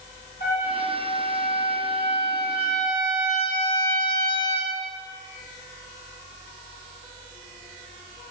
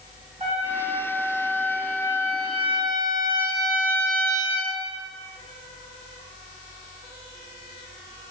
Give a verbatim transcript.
(no speech)